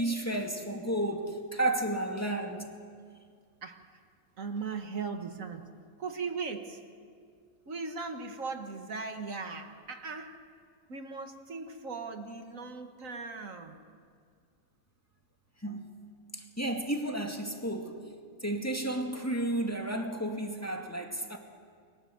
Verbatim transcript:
fish first for gold, cattle and land. Ama held his hand. Kofi, wait. Wisdom before desire. Uh-uh. We must think for the long term. Yet, even as she spoke, temptation crawled around Kofi's heart like sap.